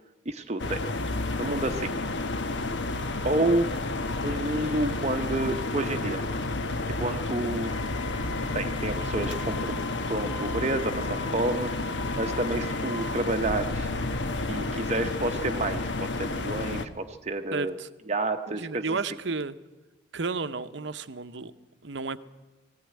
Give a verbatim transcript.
Isso tudo, tem. No mundo assim. Ou um mundo quando, hoje em dia, enquanto tem, tem pessoas com, com pobreza, a passar fome, mas também se tu trabalhares e quiseres, podes ter mais. Podes ter milhões, podes ter certo. iates. Eu acho assim. que, querendo ou não, o nosso mundo não é